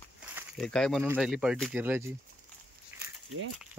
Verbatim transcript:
हे काय म्हणून राहिली पार्टी केरळची?